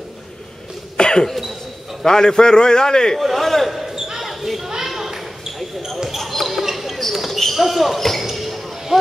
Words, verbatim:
Dale, Ferro, eh, dale. Ahí se la doy.